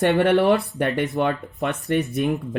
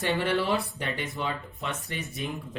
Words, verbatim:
several ores, that is what first is zinc,